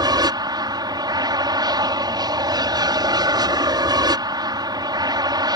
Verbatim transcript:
(no speech)